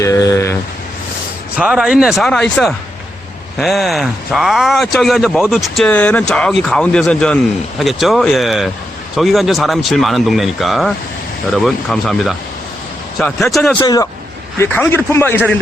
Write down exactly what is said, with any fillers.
예. 살아있네, 살아있어. 예. 자, 저기가 이제 머드 축제는 저기 가운데서 이제 하겠죠? 예. 저기가 이제 사람이 제일 많은 동네니까. 여러분, 감사합니다. 자, 대천엽서에서 강지루 품바 인사드립니다.